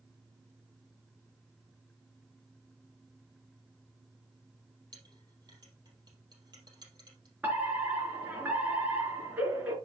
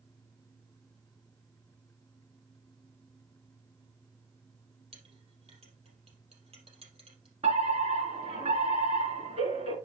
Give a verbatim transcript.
(no speech)